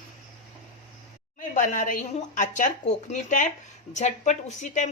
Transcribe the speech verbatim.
मैं बना रही हूँ अचार कोकनी टाइप, झटपट उसी टाइम